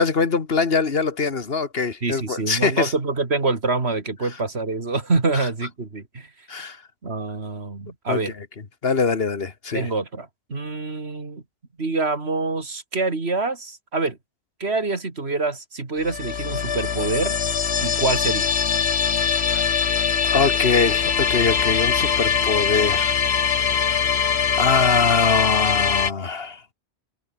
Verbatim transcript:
Básicamente un plan ya, ya lo tienes, ¿no? Ok, Sí, es sí, bueno. sí. Sí, No, no sé es- por qué tengo el trauma de que puede pasar eso. Así que sí. Ah, a ok, ver, ok. Dale, dale, dale. Sí. tengo otra. Mm, digamos, ¿qué harías? A ver, ¿qué harías si tuvieras, si pudieras elegir un superpoder y cuál sería? Ok, ok, ok. Un superpoder. Ah.